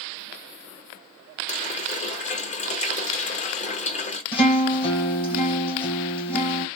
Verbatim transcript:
(no speech)